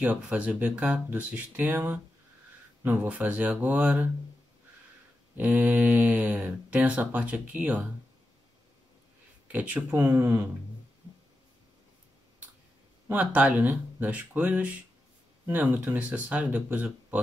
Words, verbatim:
Aqui, ó, para fazer backup do sistema. Não vou fazer agora. É, tem essa parte aqui, ó, que é tipo um um atalho, né, das coisas. Não é muito necessário, depois eu posso